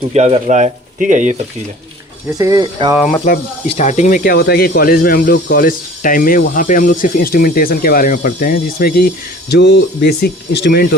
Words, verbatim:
तू क्या कर रहा है, ठीक है, ये सब चीज़ें। जैसे आ, मतलब स्टार्टिंग में क्या होता है कि कॉलेज में हम लोग कॉलेज टाइम में वहाँ पे हम लोग सिर्फ इंस्ट्रूमेंटेशन के बारे में पढ़ते हैं, जिसमें कि जो बेसिक इंस्ट्रूमेंट